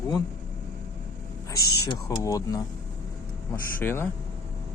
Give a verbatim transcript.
Вон, а ще холодна машина.